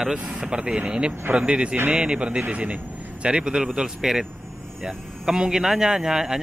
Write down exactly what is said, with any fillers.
Harus seperti ini. Ini berhenti di sini, ini berhenti di sini. Jadi betul-betul spirit ya. Kemungkinannya hanya, hanya